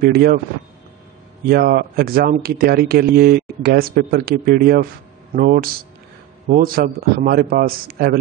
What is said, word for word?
PDF या exam की तैयारी के लिए गैस पेपर की पीडीएफ, नोट्स, वो सब हमारे पास अवेलेबल